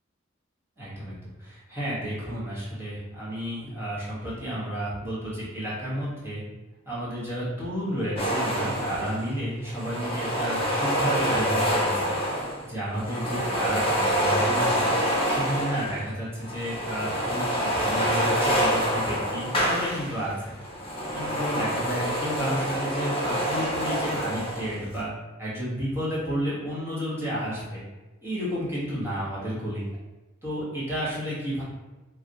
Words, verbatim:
একদম, একদম। হ্যাঁ, দেখুন আসলে আমি আ সম্প্রতি আমরা বলব যে এলাকার মধ্যে আমাদের যারা তরুণ রয়েছে তারা মিলে সবাই মিলে একটা সিদ্ধান্ত নিয়ে বসেছি। যে আমাদের যে খেলাটা আমাদের সেখানে না দেখা যাচ্ছে যে আ পুরুষ মহিলা বয়স্ক ব্যক্তি সকলেই কিন্তু আছে। কিন্তু দেখা যায় যে কেউ কারো সাথে যে পারস্পরিক যে কানেক্টেড বা একজন বিপদে পড়লে অন্যজন যে আসবে, এইরকম কিন্তু না আমাদের গলিতে। তো এটা আসলে কিভা